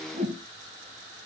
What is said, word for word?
(no speech)